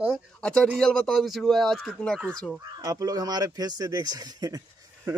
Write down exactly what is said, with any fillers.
अच्छा रियल बताओ बिछड़ुआ, आज कितना खुश हो? आप लोग हमारे फेस से देख सकते हैं।